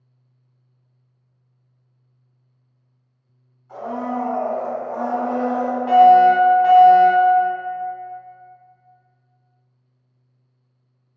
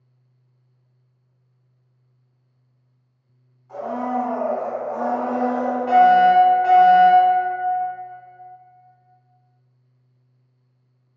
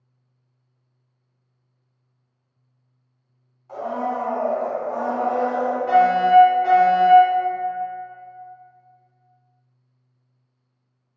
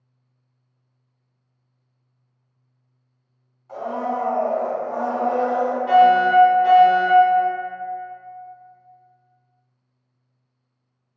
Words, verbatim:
(no speech)